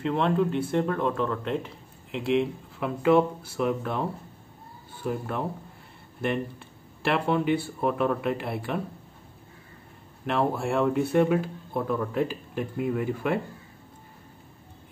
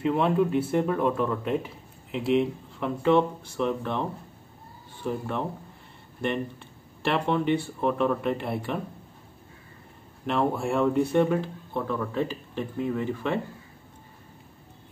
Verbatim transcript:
If you want to disable auto rotate, again from top swipe down, swipe down, then tap on this auto rotate icon. Now I have disabled auto rotate. Let me verify.